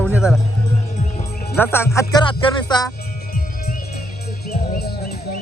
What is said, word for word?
जा सांग हात कर हात कर नुसता